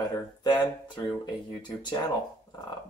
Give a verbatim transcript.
better than through a YouTube channel. Uh,